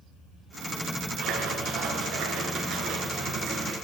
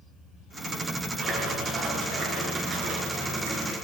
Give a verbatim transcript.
(no speech)